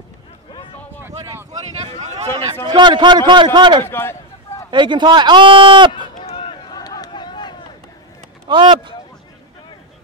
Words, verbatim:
Carter, Carter, Carter, Carter. Aiken tie up. Up.